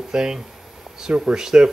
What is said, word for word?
thing, super stiff.